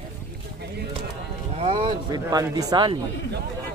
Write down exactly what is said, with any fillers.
with pandesal.